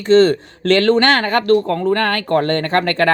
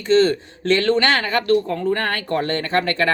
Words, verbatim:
คือเหรียญลูน่านะครับดูของลูน่าให้ก่อนเลยนะครับในกระดาษ